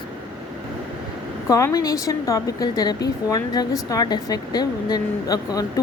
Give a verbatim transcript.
Combination topical therapy, if one drug is not effective, then uh, two